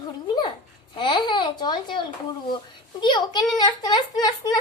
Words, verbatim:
ঘুরবি না? হ্যাঁ হ্যাঁ চল চল ঘুরবো। দিয়ে ওকে নিয়ে নাচতে নাচতে নাচতে